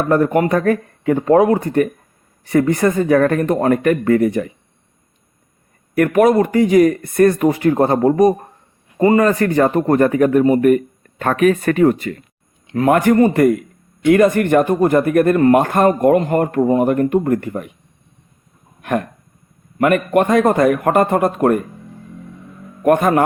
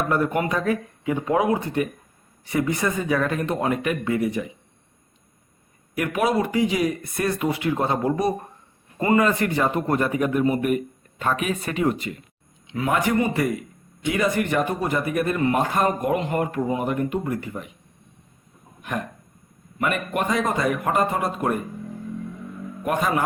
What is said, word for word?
আপনাদের কম থাকে, কিন্তু পরবর্তীতে সেই বিশ্বাসের জায়গাটা কিন্তু অনেকটাই বেড়ে যায়। এর পরবর্তী যে শেষ দোষটির কথা বলবো কন্যা রাশির জাতক ও জাতিকাদের মধ্যে থাকে, সেটি হচ্ছে মাঝে মধ্যে এই রাশির জাতক ও জাতিকাদের মাথা গরম হওয়ার প্রবণতা কিন্তু বৃদ্ধি পায়। হ্যাঁ, মানে কথায় কথায় হঠাৎ হঠাৎ করে কথা না